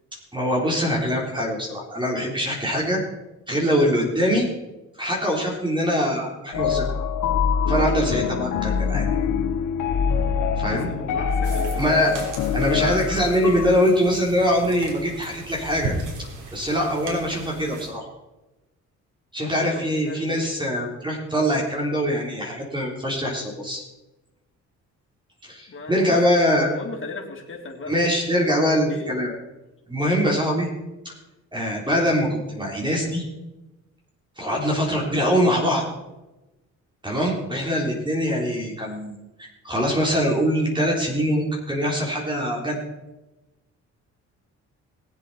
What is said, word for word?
ما هو بُص أنا هاكلمك في حاجة بصراحة، أنا ما باحبش أحكي حاجة غير لو اللي قدّامي حكى وشافني إن أنا محتاج ثقة، فأنا هافضل ساعتها بقى أتكلم عادي، فاهم؟ ما أنا مش عايزك تزعل مني من ده لو أنتم مثلًا إن أنا عمري ما جيت حكيت لك حاجة، بس لأ هو أنا باشوفها كده بصراحة، عشان أنت عارف في في ناس بتروح تطلّع الكلام ده ويعني حاجات ما ينفعش تحصل بس. نرجع ما بقى المهم خلّينا في مشكلتك بقى. ماشي نرجع بقى للكلام. المهم يا صاحبي آآ بعد أمّا كنت مع إيناس دي وقعدنا فترة كبيرة أوي مع بعض، تمام؟ وإحنا الاتنين يعني كان خلاص مثلًا نقول ثلاث سنين وممكن كان يحصل حاجة جد.